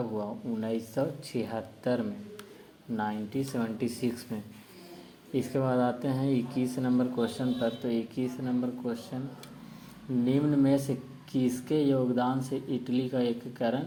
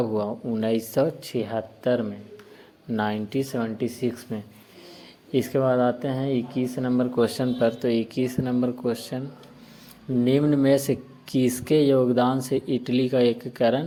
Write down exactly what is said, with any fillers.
हुआ उन्नीस सौ छिहत्तर में, नाइनटीन सेवेंटी सिक्स में। इसके बाद आते हैं इक्कीस नंबर क्वेश्चन पर। तो इक्कीस नंबर क्वेश्चन, निम्न में से किसके योगदान से इटली का एकीकरण